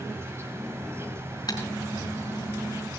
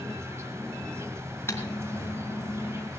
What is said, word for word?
(no speech)